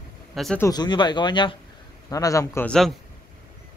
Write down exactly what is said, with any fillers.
Nó sẽ thụt xuống như vậy các bác nhá. Nó là dòng cửa dâng.